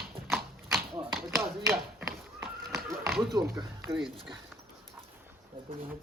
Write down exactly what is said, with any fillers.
О, показую я. Гуцулка кримська.